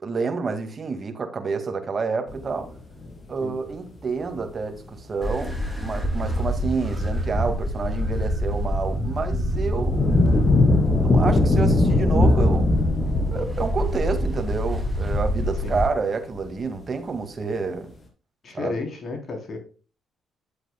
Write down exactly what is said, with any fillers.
lembro, mas enfim, vi com a cabeça daquela época e tal. Sim. Ah, entendo até a discussão, mas, mas como assim? Dizendo que ah, o personagem envelheceu mal. Mas eu não acho que se eu assistir de novo, eu, é, é um contexto, entendeu? É a vida dos Sim. caras, é aquilo ali, não tem como ser. Sabe? Diferente, né, cara? Você